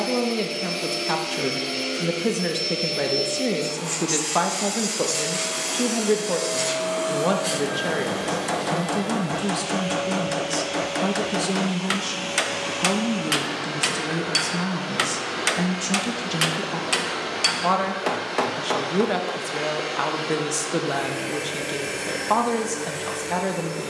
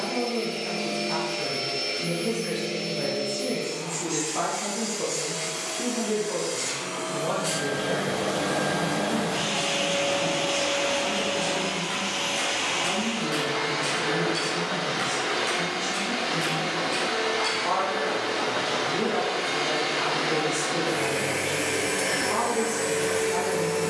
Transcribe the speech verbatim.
Only in terms of capturing and the prisoners taken by the Assyrians included five thousand children, two hundred horses, and one hundred chariots, and fifteen strange animals, like a preserving nation. How do you live against the weight of some minds, and enchanted to bring the water? Water, I shall do it up as well, how the days stood by the ocean. Fathers and fathers.